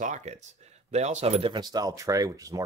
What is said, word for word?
sockets. They also have a different style tray, which is more